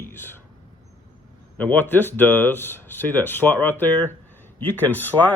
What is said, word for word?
Now what this does, see that slot right there? You can slide